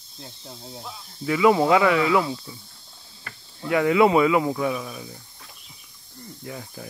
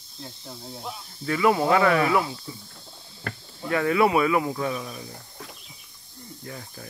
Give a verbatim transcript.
Del lomo, agarra del lomo. Ya, del lomo, del lomo, claro, agarra. Ya está.